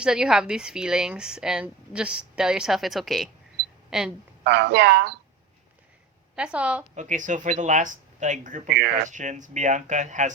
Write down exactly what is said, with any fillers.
that you have these feelings and just tell yourself it's okay. And uh, yeah. That's all. Okay, so for the last like group of yeah. questions, Bianca has